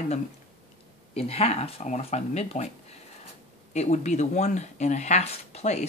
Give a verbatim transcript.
them in half, I want to find the midpoint, it would be the one and a half place